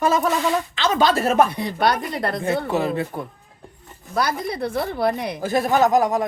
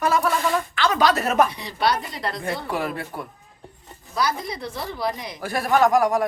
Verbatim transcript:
ফালা ফালা ফালা আবার বাদ দেখে বা বাদ দিলে দাঁড়া জল বেক কর বেক কর বাদ দিলে তো জল বনে ওই ফালা ফালা ফালা